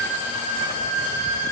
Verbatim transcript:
(no speech)